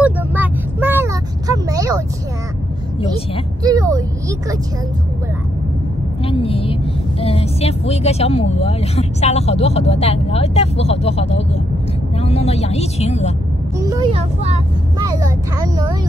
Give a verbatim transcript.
的卖卖了，他没有钱。有钱？只有一个钱出不来。那你嗯，先孵一个小母鹅，然后下了好多好多蛋，然后再孵好多好多鹅，然后弄到养一群鹅。你能养出来卖了才能有。